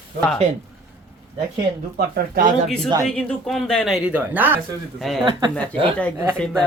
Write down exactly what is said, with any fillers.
দেখেন দেখেন দুপাট্টার কাজ আর কিছুতেই কিন্তু কম দেয় না হৃদয় না হ্যাঁ একদম ম্যাচ এটা একদম সেম